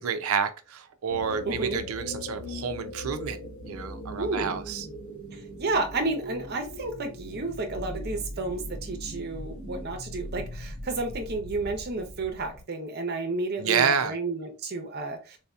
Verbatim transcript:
great hack, or maybe they're Mhm. doing some sort of home improvement, you know, around the house. Mm. Yeah, I mean, and I think like you, like a lot of these films that teach you what not to do, like, because I'm thinking you mentioned the food hack thing, and I immediately my Yeah. brain went to uh